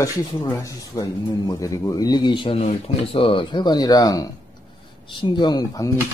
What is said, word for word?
시술을 하실 수가 있는 모델이고, 일리게이션을 통해서 혈관이랑 신경 박리